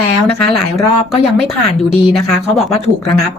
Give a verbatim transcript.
แล้วนะคะหลายรอบก็ยังไม่ผ่านอยู่ดีนะคะเขาบอกว่าถูกระงับ